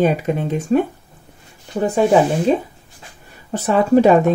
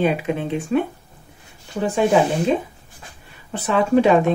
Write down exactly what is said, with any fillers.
add करेंगे, इसमें थोड़ा सा ही डालेंगे और साथ में डाल देंगे